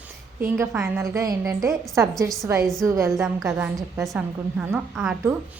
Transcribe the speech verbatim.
ఇంకా ఫైనల్గా ఏంటంటే సబ్జెక్ట్స్ వైజ్ వెళ్దాం కదా అని చెప్పేసి అనుకుంటున్నాను. అటు